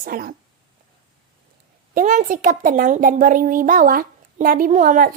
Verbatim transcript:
Dengan sikap tenang dan berwibawa, Nabi Muhammad